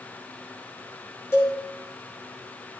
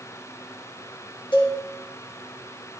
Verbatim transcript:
(no speech)